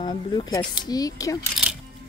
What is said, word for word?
Un bleu classique.